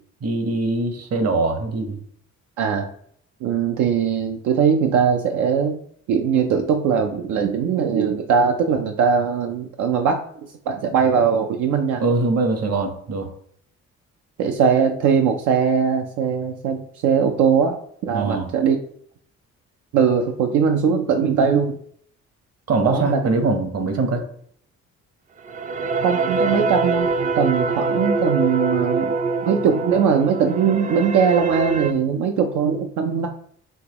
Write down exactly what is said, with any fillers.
đi đi xe đò hay đi gì? À, ừ, thì tôi thấy người ta sẽ kiểu như tự túc là là chính, là người ta tức là người ta ở ngoài Bắc, bạn sẽ bay vào Hồ Chí Minh nha. Ừ, bay vào Sài Gòn rồi. Để xe thuê một xe xe xe xe ô tô á, là bạn Ờ. sẽ đi từ Hồ Chí Minh xuống tận miền Tây luôn. Khoảng bao Đó xa, cái là đấy khoảng khoảng mấy trăm cây? không không tới mấy trăm đâu, tầm khoảng tầm à, mấy chục, nếu mà mấy tỉnh Bến Tre Long An thì mấy chục thôi, năm năm